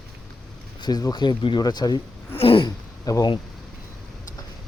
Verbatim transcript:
ফেসবুকে ভিডিওটা ছাড়ি এবং